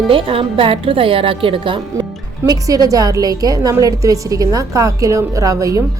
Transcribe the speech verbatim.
ആ ബാറ്റർ തയ്യാറാക്കിയെടുക്കാം. മിക്സിയുടെ ജാറിലേക്ക് നമ്മൾ എടുത്തു വെച്ചിരിക്കുന്ന കാൽ കിലോ റവയും